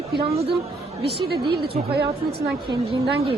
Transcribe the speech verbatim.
Planladığım bir şey de değildi. Çok hayatın içinden, kendiliğinden geliyor.